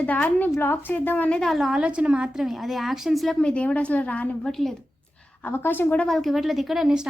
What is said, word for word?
దారిని బ్లాక్ చేద్దాం అనేది వాళ్ళ ఆలోచన మాత్రమే, అది యాక్షన్స్లోకి మీ దేవుడు అసలు రానివ్వట్లేదు, అవకాశం కూడా వాళ్ళకి ఇవ్వట్లేదు. ఇక్కడ